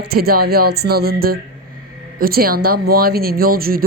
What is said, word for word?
tedavi altına alındı. Öte yandan muavinin yolcuyu